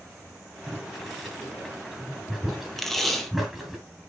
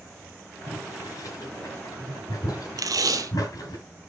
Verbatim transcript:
(no speech)